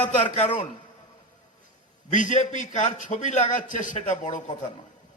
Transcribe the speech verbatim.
তার কারণ বিজেপি কার ছবি লাগাচ্ছে সেটা বড় কথা নয়।